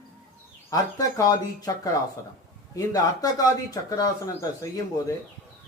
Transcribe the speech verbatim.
அர்த்தகாதி சக்கராசனம். இந்த அர்த்தகாதி சக்கராசனத்தை செய்யும் போது